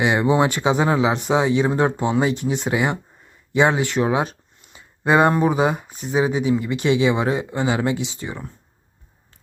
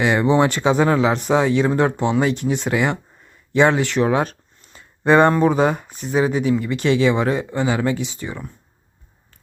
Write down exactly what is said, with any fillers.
e, bu maçı kazanırlarsa yirmi dört puanla ikinci sıraya yerleşiyorlar. Ve ben burada sizlere dediğim gibi K G Var'ı önermek istiyorum.